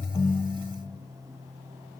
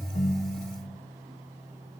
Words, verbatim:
(no speech)